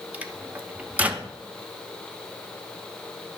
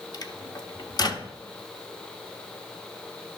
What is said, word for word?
(no speech)